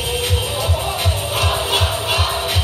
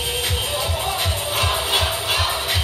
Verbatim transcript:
(no speech)